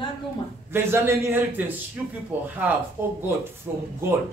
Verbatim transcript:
There's an inheritance you people have, oh God, from God.